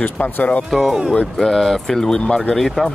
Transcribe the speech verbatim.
Panzerotto with uh, filled with margarita.